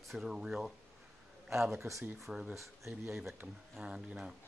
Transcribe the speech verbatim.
consider real advocacy for this A D A victim, and you know